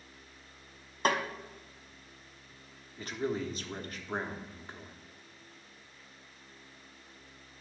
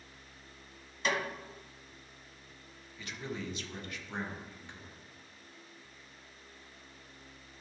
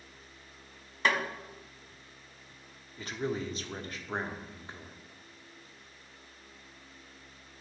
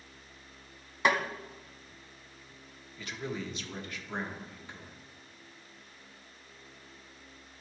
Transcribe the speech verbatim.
It really is reddish-brown in color.